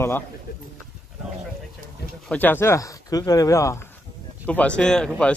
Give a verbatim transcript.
好了，我假设可可的不要，可把车可把。